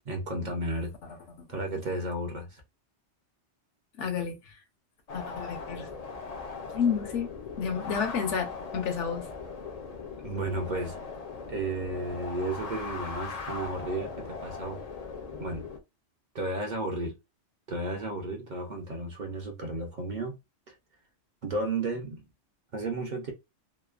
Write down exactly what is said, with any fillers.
en contaminar para que te desaburras. Hágale. A ver. Ay, no sé. Déjame, déjame pensar. Empieza vos. Bueno, pues, eh, y eso que me llamas como aburrida, ¿qué te ha pasado? Bueno, te voy a desaburrir. Te voy a desaburrir, te voy a contar un sueño súper loco mío, donde hace mucho tiempo